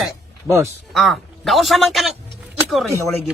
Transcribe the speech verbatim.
Boss. Ah, gausa man ka ng iko rin na walay